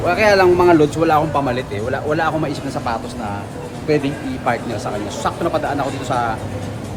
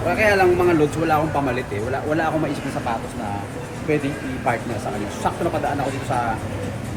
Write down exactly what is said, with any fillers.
Kaya lang mga lods, wala akong pamalit eh. Wala, wala akong maisip na sapatos na pwedeng i-partner sa kanya. So, sakto na padaan ako dito sa